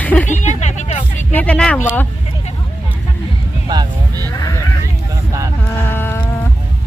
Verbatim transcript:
นี่ยังไงมีแต่ออกซิกนี่จะน้ำบ่ปากของพี่